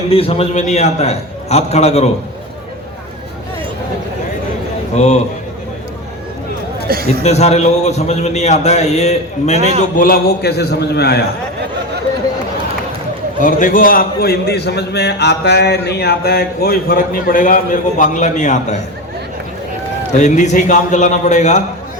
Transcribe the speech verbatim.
हिंदी समझ में नहीं आता है, हाथ खड़ा करो। ओ, इतने सारे लोगों को समझ में नहीं आता है, ये मैंने जो बोला वो कैसे समझ में आया। और देखो, आपको हिंदी समझ में आता है नहीं आता है कोई फर्क नहीं पड़ेगा, मेरे को बांग्ला नहीं आता है तो हिंदी से ही काम चलाना पड़ेगा।